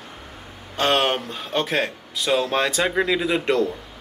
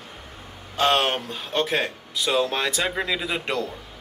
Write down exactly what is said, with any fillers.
Um, okay, so my integrity to the door.